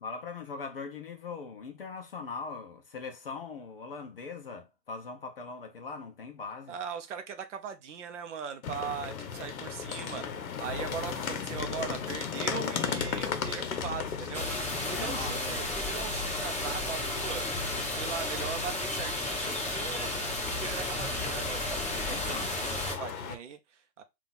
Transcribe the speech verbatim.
Fala pra mim, jogador de nível internacional, seleção holandesa, fazer um papelão daquele lá, não tem base. Ah, os caras querem dar cavadinha, né, mano? Pra tipo, sair por cima. Aí agora o que aconteceu agora? Perdeu e foi ativado, entendeu? Sei lá, melhor bater certinho. Cavadinha aí.